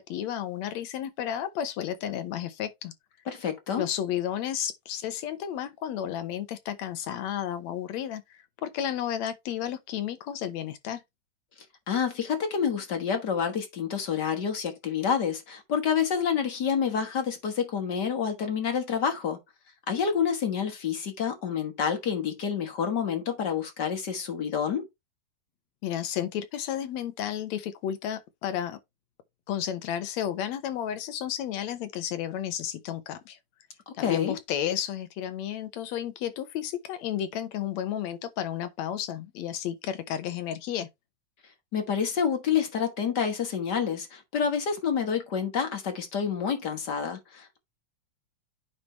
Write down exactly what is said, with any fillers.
expectativa o una risa inesperada, pues suele tener más efecto. Perfecto. Los subidones se sienten más cuando la mente está cansada o aburrida, porque la novedad activa los químicos del bienestar. Ah, fíjate que me gustaría probar distintos horarios y actividades, porque a veces la energía me baja después de comer o al terminar el trabajo. ¿Hay alguna señal física o mental que indique el mejor momento para buscar ese subidón? Mira, sentir pesadez mental dificulta para concentrarse o ganas de moverse son señales de que el cerebro necesita un cambio. Ok. También bostezos, estiramientos o inquietud física indican que es un buen momento para una pausa y así que recargues energía. Me parece útil estar atenta a esas señales, pero a veces no me doy cuenta hasta que estoy muy cansada.